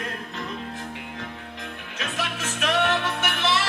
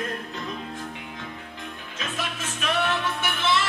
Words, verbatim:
Just like the storm of the